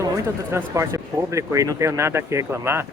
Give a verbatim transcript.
muito do transporte público e não tenho nada que reclamar.